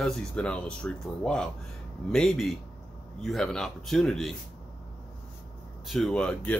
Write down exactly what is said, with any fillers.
because he's been out on the street for a while, maybe you have an opportunity to uh, get